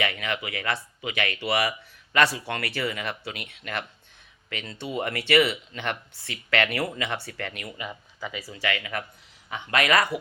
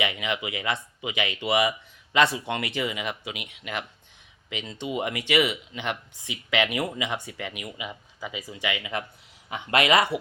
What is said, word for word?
ใหญ่นะครับตัวใหญ่ล่าตัวใหญ่ตัวล่าสุดของเมเจอร์นะครับตัวนี้นะครับเป็นตู้อเมเจอร์นะครับสิบแปดนิ้วนะครับสิบแปดนิ้วนะครับถ้าใครสนใจนะครับอ่ะใบละหก